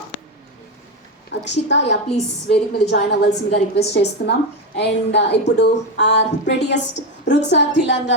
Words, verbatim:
Akshita yeah please వేదిక మీద join అవ్వాల్సిందిగా request చేస్తున్నాం. అండ్ ఇప్పుడు ఆర్ ప్రెటియస్ట్ రుక్సార్ థిలాన్